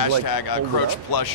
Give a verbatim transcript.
Hashtag uh, Crouch Plush.